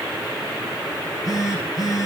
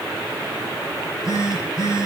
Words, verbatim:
(no speech)